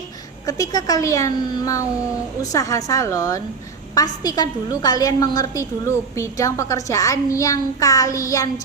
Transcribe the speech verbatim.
Ketika kalian mau usaha salon, pastikan dulu kalian mengerti dulu bidang pekerjaan yang kalian